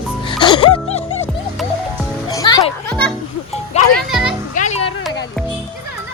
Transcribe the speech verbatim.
गाली गाली